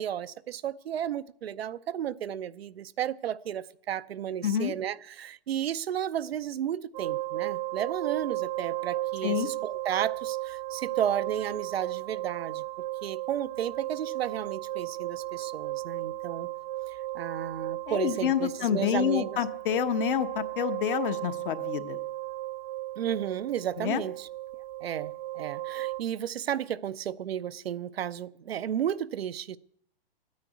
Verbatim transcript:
E ó, essa pessoa aqui é muito legal, eu quero manter na minha vida, espero que ela queira ficar, permanecer, Uhum. né. E isso leva às vezes muito tempo, né, leva anos até pra que esses Sim. contatos se tornem amizade de verdade, porque com o tempo é que a gente vai realmente conhecendo as pessoas, né. Então, ah, por É, e exemplo, vendo esses meus também o amigos papel, né, o papel delas na sua vida. Uhum, Né. exatamente. É, é. E você sabe o que aconteceu comigo, assim, um caso é é muito triste